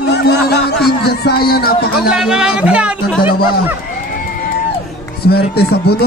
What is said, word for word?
Muna natin Jasaya, napakalalo ang buhat ng dalawa. Swerte sa bunot.